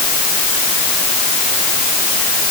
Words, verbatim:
(no speech)